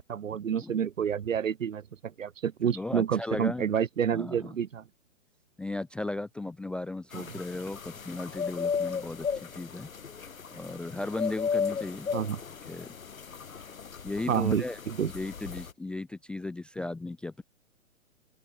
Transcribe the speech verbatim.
बहुत दिनों से मेरे को याद भी आ रही थी, मैं सोचा कि आपसे पूछ चलो लूं, कम अच्छा से कम लगा। एडवाइस लेना भी हाँ, जरूरी था। नहीं अच्छा लगा तुम अपने बारे में सोच रहे हो। पर्सनालिटी डेवलपमेंट बहुत अच्छी चीज़ है और हर बंदे को करनी चाहिए हाँ हाँ। कि यही हाँ तो है, बिल्कुल। यही तो जी- यही तो चीज़ है जिससे आदमी की अपनी